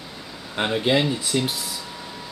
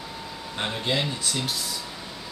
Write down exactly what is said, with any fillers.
And again, it seems